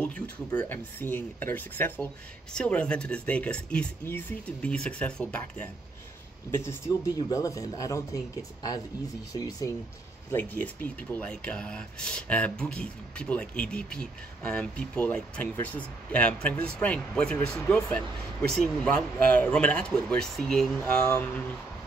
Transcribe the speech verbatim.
YouTuber I'm seeing that are successful still relevant to this day, because it's easy to be successful back then, but to still be relevant, I don't think it's as easy. So you're seeing like D S P, people like uh, uh, Boogie, people like A D P, um, people like Prank versus um, Prank versus Prank, Boyfriend versus Girlfriend. We're seeing Ron, uh, Roman Atwood. We're seeing um,